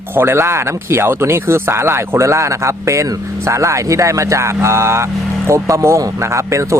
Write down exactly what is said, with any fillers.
โคเรล่าน้ำเขียวตัวนี้คือสาหร่ายโคเรล่านะครับเป็นสาหร่ายที่ได้มาจากกรมประมงนะครับเป็นสูตร